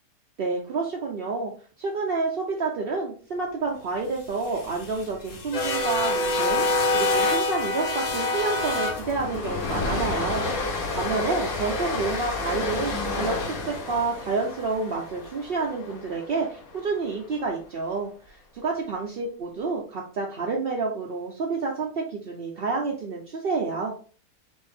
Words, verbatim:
네, 그러시군요. 최근에 소비자들은 스마트팜 과일에서 안정적인 품질과 유통, 그리고 생산 이력 같은 투명성을 기대하는 경우가 많아요. 반면에 저속노화 과일은 지역 특색과 자연스러운 맛을 중시하는 분들에게 꾸준히 인기가 있죠. 두 가지 방식 모두 각자 다른 매력으로 소비자 선택 기준이 다양해지는 추세예요.